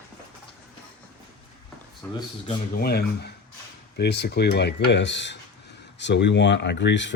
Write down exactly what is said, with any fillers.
So this is gonna go in basically like this. So we want our grease